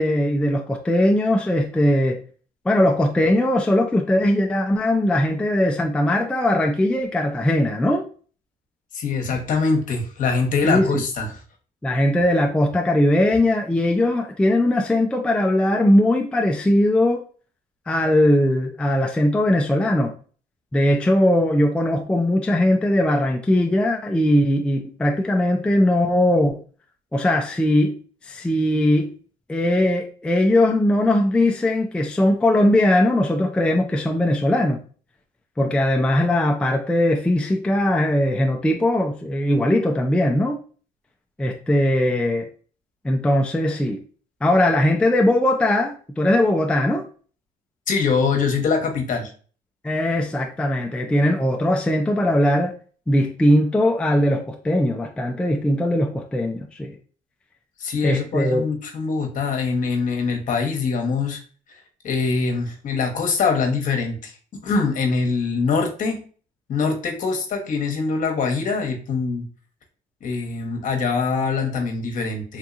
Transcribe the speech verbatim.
eh, y de los costeños, este, bueno, los costeños son los que ustedes llaman la gente de Santa Marta, Barranquilla y Cartagena, ¿no? Sí, exactamente, la gente de la Sí, sí. costa. La gente de la costa caribeña y ellos tienen un acento para hablar muy parecido al, al acento venezolano. De hecho, yo conozco mucha gente de Barranquilla y, y prácticamente no, o sea, si, si eh, ellos no nos dicen que son colombianos, nosotros creemos que son venezolanos porque además la parte física, eh, genotipo, eh, igualito también, ¿no? Este, entonces sí. Ahora, la gente de Bogotá, tú eres de Bogotá, ¿no? Sí, yo, yo soy de la capital. Exactamente, tienen otro acento para hablar distinto al de los costeños, bastante distinto al de los costeños, sí. Sí, eso pasa Este, mucho en Bogotá, en, en, en el país, digamos, eh, en la costa hablan diferente. En el norte, norte costa, que viene siendo La Guajira, eh, pum, eh, allá hablan también diferente.